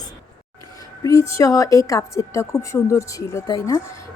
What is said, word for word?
Bridge সহ এই cup সেটটা খুব সুন্দর ছিল, তাই না?